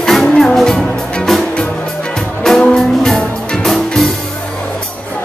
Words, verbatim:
(no speech)